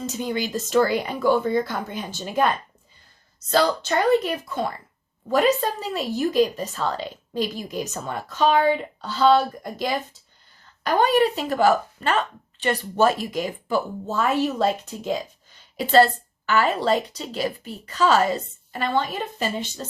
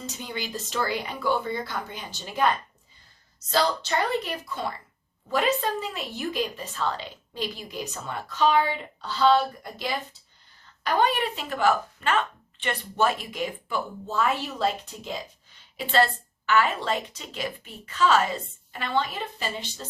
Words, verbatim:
to me read the story and go over your comprehension again. So Charlie gave corn. What is something that you gave this holiday? Maybe you gave someone a card, a hug, a gift. I want you to think about not just what you gave, but why you like to give. It says, I like to give because, and I want you to finish the